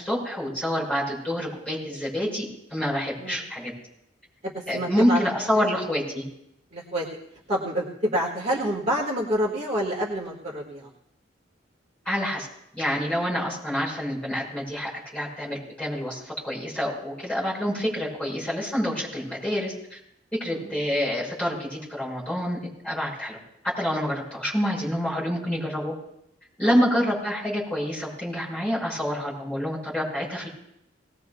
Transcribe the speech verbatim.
الصبح وتصوّر بعد الضهر كوباية الزبادي، ما باحبش إمم. الحاجات دي. آآ بس آآ ما ممكن أصوّر بتبعتيهاش لأخواتي. لأخواتِك، طب ب بتبعتيها لهم بعد ما تجرّبيها والّا قبل ما تجرّبيها؟ على حسب، يعني لو أنا أصلًا عارفة إن البني آدمة دي ح أكلها بتعمل بتعمل وصفات كويسة وكده، أبعت لهم فكرة كويسة لساندوتشات المدارس، فكرة إمم. فطار جديد في رمضان، ات أبعتها لهم، حتى لو أنا ما جرّبتهاش، هُم عايزين هُم حرين ممكن يجرّبوها. لمّا آه. أجرّب بقى حاجة كويسة وتنجح معايا، أصوّرها لهم وأقول لهم الطريقة بتاعتها في ال